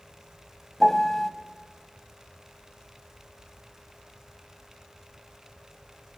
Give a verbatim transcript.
(no speech)